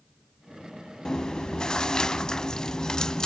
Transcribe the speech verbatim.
(no speech)